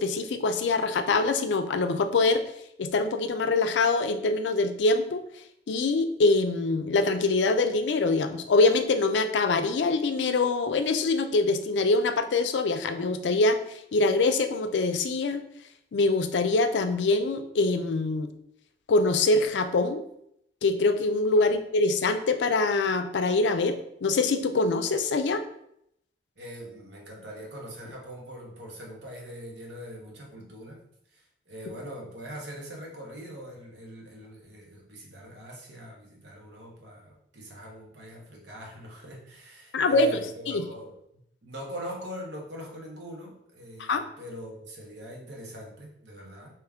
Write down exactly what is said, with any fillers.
específico así a rajatabla, sino a lo mejor poder estar un poquito más relajado en términos del tiempo y eh, la tranquilidad del dinero, digamos. Obviamente no me acabaría el dinero en eso, sino que destinaría una parte de eso a viajar. Me gustaría ir a Grecia, como te decía. Me gustaría también eh, conocer Japón, que creo que es un lugar interesante para, para ir a ver. No sé si tú conoces allá. Eh, me encantaría conocer Japón por, por ser un país de- lleno de mucha cultura. Eh, bueno, puedes hacer ese recorrido, el, el- el, eh, visitar Asia, visitar Europa, quizás algún país africano. Ah, bueno, Eh, sí. no, no conozco, no conozco ninguno, eh, Ajá. pero sería interesante, de verdad.